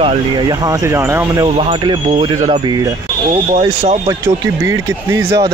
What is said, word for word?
डाल ली है, यहाँ से जाना है हमने, वहाँ के लिए बहुत ही ज़्यादा भीड़ है। ओ भाई साहब, बच्चों की भीड़ कितनी ज़्यादा